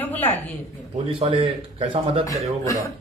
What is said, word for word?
बुला लिए। पुलिस वाले कैसा मदद करे वो बोला?